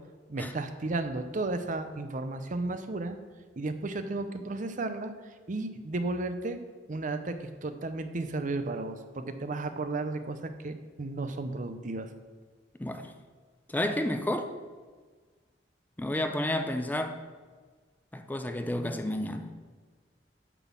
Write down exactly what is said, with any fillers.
me estás tirando toda esa información basura y después yo tengo que procesarla y devolverte una data que es totalmente inservible para vos, porque te vas a acordar de cosas que no son productivas. Bueno, ¿sabes qué? Mejor me voy a poner a pensar las cosas que tengo que hacer mañana.